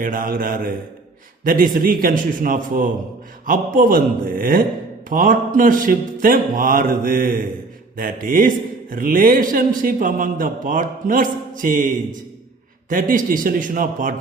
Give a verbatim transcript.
ஆகிறாரு. That is ரீகன்ஸ்டியூஷன் of home. அப்போ வந்து பார்ட்னர்ஷிப் தான் மாறுது. That is relationship among the partners change. That is dissolution of partner.